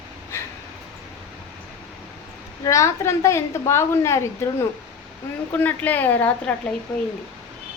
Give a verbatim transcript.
రాత్రంతా ఎంత బాగున్నారు ఇద్దరును, అనుకున్నట్లే రాత్రి అట్లా అయిపోయింది.